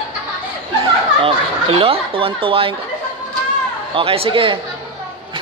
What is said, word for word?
Oh, hello? Tuwan-tuwa yung... Okay, sige.